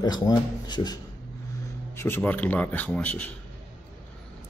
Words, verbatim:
اخوان شوف شوف تبارك الله على الاخوان شوف